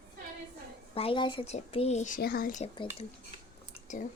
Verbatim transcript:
Bye guys చెప్పి hall చెప్పేద్దాం.